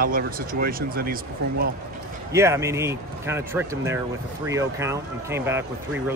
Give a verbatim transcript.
leverage situations, and he's performed well. Yeah, I mean, he kind of tricked him there with a three oh count and came back with three really